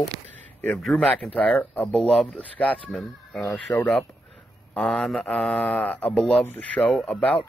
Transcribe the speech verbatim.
if Drew McIntyre, a beloved Scotsman, uh, showed up on uh, a beloved show about